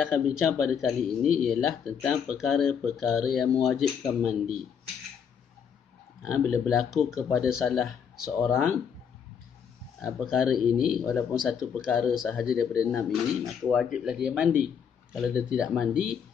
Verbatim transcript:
Kita akan bincang pada kali ini ialah tentang perkara-perkara yang mewajibkan mandi. Ha, bila berlaku kepada salah seorang ha, perkara ini, walaupun satu perkara sahaja daripada enam ini, maka wajiblah dia mandi. Kalau dia tidak mandi,